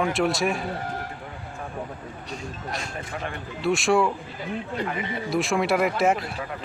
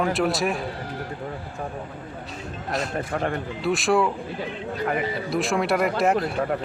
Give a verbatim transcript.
চলছে দুশো দুশো মিটারের ট্যাগ